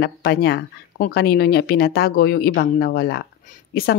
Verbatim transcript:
pa niya kung kanino niya pinatago yung ibang nawala. Isang